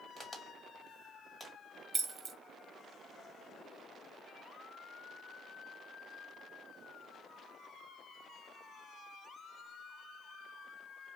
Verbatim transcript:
(no speech)